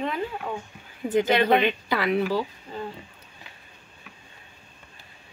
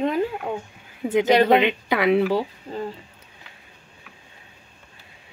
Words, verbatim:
মানে ও যেটা ধরে টানবো